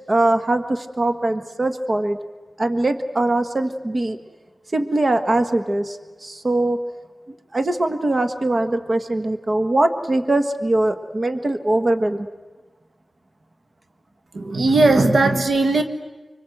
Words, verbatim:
uh, have to stop and search for it and let ourselves be simply a- as it is. So, I just wanted to ask you another question like, uh, what triggers your mental overwhelm? Yes, that's really